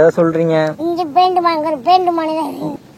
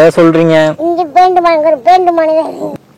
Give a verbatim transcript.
சொல்றீங்க?